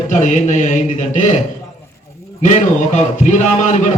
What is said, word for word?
ఏంటంటే నేను ఒక శ్రీరామాని కూడా